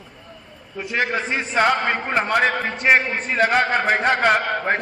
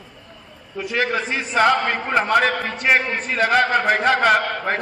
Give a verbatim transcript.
तो शेख रशीद साहब बिल्कुल हमारे पीछे कुर्सी लगाकर बैठा कर बैठा